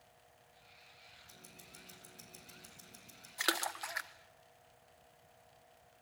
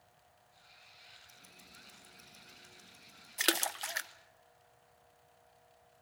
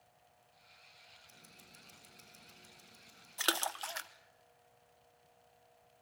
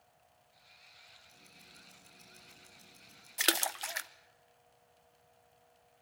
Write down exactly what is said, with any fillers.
(no speech)